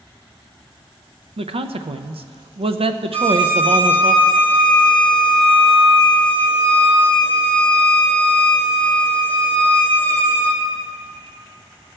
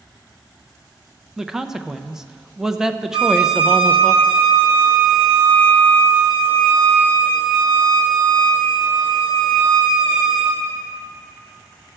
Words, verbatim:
The consequence was that the choice of almost all